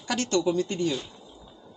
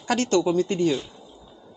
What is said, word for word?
Kan itu komite dia.